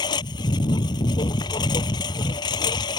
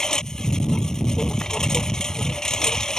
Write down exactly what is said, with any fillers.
(no speech)